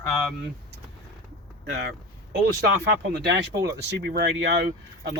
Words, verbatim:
um, uh, all the stuff up on the dashboard, like the C B radio and